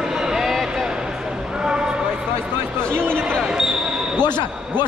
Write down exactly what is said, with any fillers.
Стой, стой, стой, стой. Силы не трать. Гоша, Гоша.